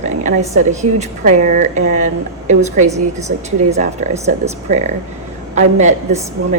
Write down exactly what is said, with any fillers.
And I said a huge prayer, and it was crazy because like two days after I said this prayer, I met this woman